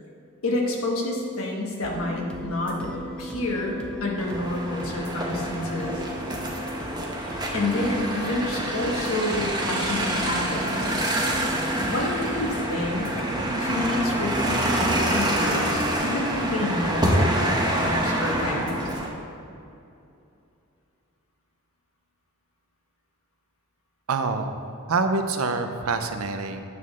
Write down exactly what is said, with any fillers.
It exposes things that might not appear under normal circumstances. And then there's also the passion habit. What do you think comes with being perfect? Oh, habits are fascinating.